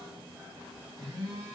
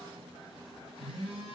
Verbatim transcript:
(no speech)